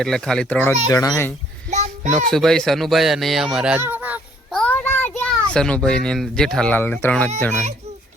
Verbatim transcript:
એટલે ખાલી ત્રણ જ જણા હે, નકશુભાઈ, સનુભાઈ અને અમારા સનુભાઈ ને જેઠાલાલ ને ત્રણ જ જણા હે।